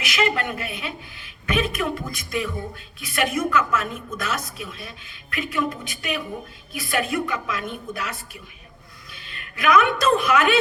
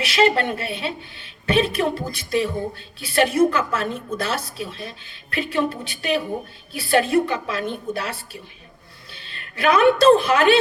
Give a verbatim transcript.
विषय बन गए हैं। फिर क्यों पूछते हो कि सरयू का पानी उदास क्यों है? फिर क्यों पूछते हो कि सरयू का पानी उदास क्यों है? राम तो हारे